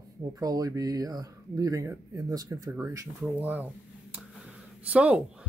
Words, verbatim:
we'll probably be uh, leaving it in this configuration for a while. So